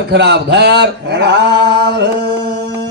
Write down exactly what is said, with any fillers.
खराब घर खराब